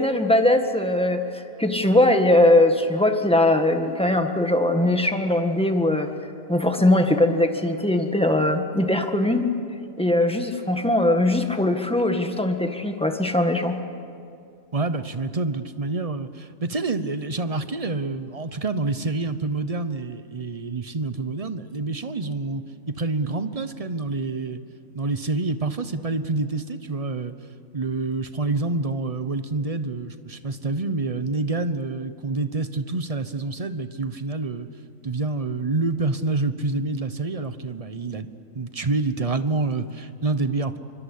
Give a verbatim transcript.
badass euh, que tu vois et euh, tu vois qu'il a euh, quand même un peu genre méchant dans l'idée où euh, bon, forcément il fait pas des activités hyper euh, hyper communes et euh, juste franchement euh, juste pour le flow j'ai juste envie d'être lui quoi si je fais un méchant. Ouais, bah tu m'étonnes de toute manière. euh. Mais tu sais, les- les- les- j'ai remarqué, euh, en tout cas dans les séries un peu modernes et, et les films un peu modernes, les méchants, ils ont, ils prennent une grande place quand même dans les, dans les séries. Et parfois, c'est pas les plus détestés, tu vois. euh, Le, je prends l'exemple dans euh, Walking Dead, euh, je, je sais pas si t'as vu, mais euh, Negan, euh, qu'on déteste tous à la saison sept, bah, qui au final euh, devient euh, le personnage le plus aimé de la série, alors que bah, il a tué littéralement euh, l'un des meilleurs